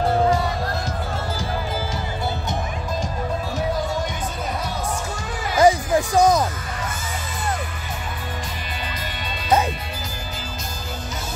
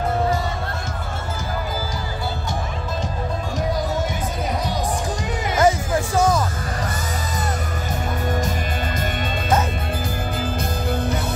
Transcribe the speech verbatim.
Hey, it's my song.